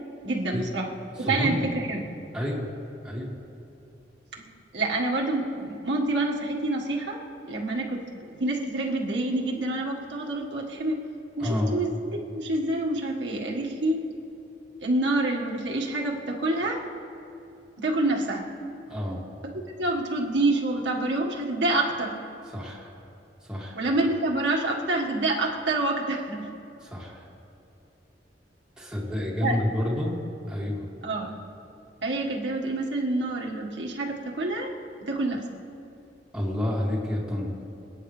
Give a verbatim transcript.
جدًا بصراحة، وفعلًا فضول الفكرة حلوة. أيوه، أيوه. لأ أنا برضه مامتي بقى نصحتني نصيحة لمّا أنا كنت في ناس كتيرة كانت بتضايقني جدًا وأنا بقى كنت أقعد أرد وأتحمج وشُفتِ آه. وإزاي ومش إزاي ومش عارفة إيه، قالت لي: "النار اللي ما بتلاقيش حاجة بتاكلها بتاكل نفسها." آه. فكنت أنتِ ما بترديش وما بتعبّريهمش هتتضايق أكتر. صح، صح. ولمّا أنتِ ما تعبّريهاش أكتر هتتضايق أكتر وأكتر. صح. تصدقي جنبِك برضه؟ أيوه. آه. فهي كانت دايمًا تقول لي مثلًا: "النار اللي ما بتلاقيش حاجة بتاكلها بتاكل نفسها." الله عليكِ يا طنط.